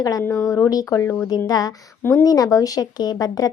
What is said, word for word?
ಗಳನ್ನು ರೂಢಿಕೊಳ್ಳುವುದರಿಂದ ಮುಂದಿನ ಭವಿಷ್ಯಕ್ಕೆ ಭದ್ರತೆ